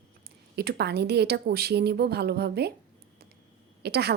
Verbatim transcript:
একটু পানি দিয়ে এটা কষিয়ে নিব ভালোভাবে। এটা